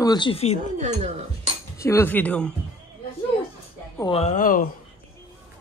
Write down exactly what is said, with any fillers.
Who will she feed? She will feed whom? Wow.